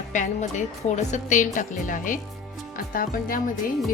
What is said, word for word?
पॅनमध्ये थोडंसं तेल टाकलेलं आहे. आता आपण त्यामध्ये